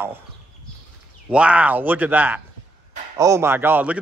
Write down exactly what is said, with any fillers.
Wow, look at that. Oh my God, look at